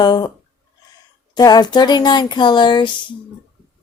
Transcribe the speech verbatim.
So there are thirty-nine colors.